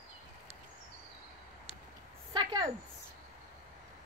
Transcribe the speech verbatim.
seconds.